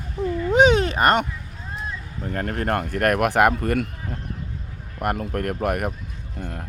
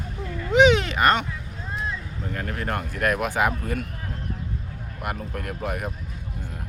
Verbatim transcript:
เอาเหมือนกันนี่พี่น้องสิได้บ่สามพื้นวานลงไปเรียบร้อยครับ